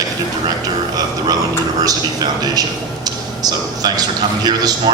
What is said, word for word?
Executive Director of the Rowan University Foundation. So thanks for coming here this morning.